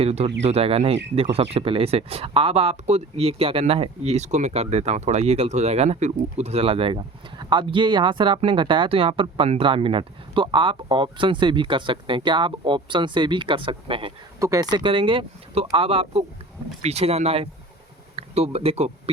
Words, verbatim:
फिर दो दो जाएगा नहीं। देखो सबसे पहले ऐसे, अब आपको ये क्या करना है, ये इसको मैं कर देता हूँ थोड़ा, ये गलत हो जाएगा ना, फिर उधर चला जाएगा। अब ये यहाँ सर आपने घटाया तो यहाँ पर पंद्रह मिनट, तो आप ऑप्शन से भी कर सकते हैं। क्या आप ऑप्शन से भी कर सकते हैं? तो कैसे करेंगे, तो अब आपको पीछे जाना है, तो देखो